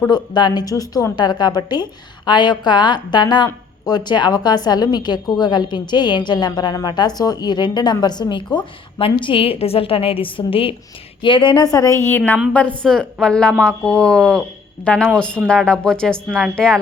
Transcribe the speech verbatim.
ఎప్పుడు దాన్ని చూస్తూ ఉంటారు కాబట్టి ఆ యొక్క ధన వచ్చే అవకాశాలు మీకు ఎక్కువగా కల్పించే ఏంజల్ నెంబర్ అనమాట. సో ఈ రెండు నెంబర్స్ మీకు మంచి రిజల్ట్ అనేది ఇస్తుంది. ఏదైనా సరే ఈ నంబర్స్ వల్ల మాకు ధనం వస్తుందా, డబ్బు వచ్చేస్తుందా అంటే